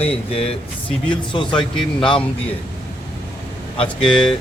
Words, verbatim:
যে সিভিল সোসাইটির নাম দিয়ে আজকে